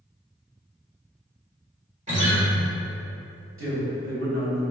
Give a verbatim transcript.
Still, they would not